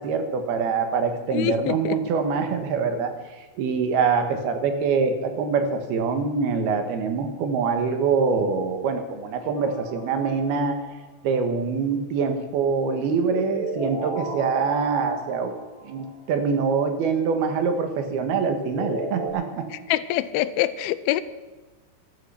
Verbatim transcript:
cierto, para, para extendernos mucho más, de verdad. Y a pesar de que esta conversación eh, la tenemos como algo, bueno, como una conversación amena de un tiempo libre, siento que se ha, se ha- terminó yendo más a lo profesional al final.